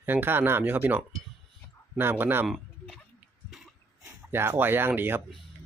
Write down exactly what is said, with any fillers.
ยังค่าน้ำอยู่ครับพี่น้องน้ำก็น้ำยาอ้อยย่างดีครับ